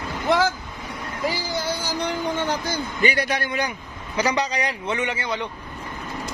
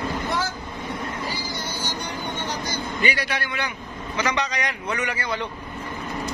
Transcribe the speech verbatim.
Wag! Eh, ano yun muna natin? Hindi, dadali mo lang. Matamba ka yan. Walo lang yan, walo.